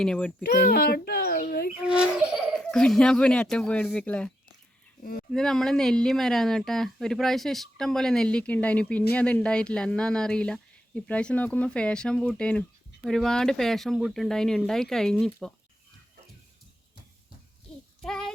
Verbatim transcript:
ने वर्ड കുഞ്ഞാ പൂനെ അച്ഛൻ പേടിപ്പിക്കലേ. ഇത് നമ്മളെ നെല്ലി മരാന്ന് കേട്ടാ. ഒരു പ്രാവശ്യം ഇഷ്ടം പോലെ നെല്ലിക്ക ഉണ്ടായിന്, പിന്നെ അത് ഉണ്ടായിട്ടില്ല, എന്നാന്നറിയില്ല. ഇപ്രാവശ്യം നോക്കുമ്പോൾ ഫാഷൻ പൂട്ടേനും ഒരുപാട് ഫാഷൻ പൂട്ടുണ്ടായിന്, ഉണ്ടായി കഴിഞ്ഞിപ്പോൾ.